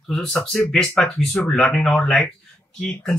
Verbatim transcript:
तो जो सबसे best part visual learning our life कि